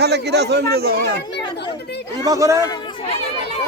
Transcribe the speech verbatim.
খালে কিরা ছয় মিলে যাও ইবা করে